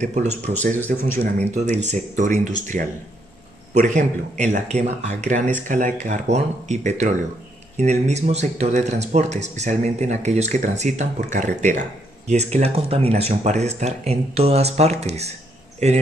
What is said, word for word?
por los procesos de funcionamiento del sector industrial. Por ejemplo, en la quema a gran escala de carbón y petróleo, y en el mismo sector de transporte, especialmente en aquellos que transitan por carretera. Y es que la contaminación parece estar en todas partes.